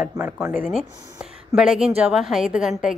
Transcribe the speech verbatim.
Start ಮಾಡ್ಕೊಂಡಿದ್ದೀನಿ. ಬೆಳಗಿನ ಜಾವ ಐದು ಗಂಟೆಗೆ